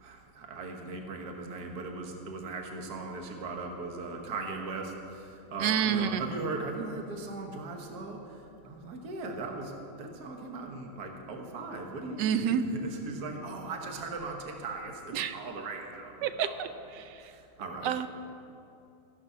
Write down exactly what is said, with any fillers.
I even hate bringing up his name, but it was it was an actual song that she brought up was uh, Kanye West. Um, mm-hmm. Have you heard Have you heard this song Drive Slow? I was like, yeah, that was that song came out in like oh five. What do you mm-hmm. mean? She's like, oh, I just heard it on TikTok. It's, it's all the right now. All right. Uh,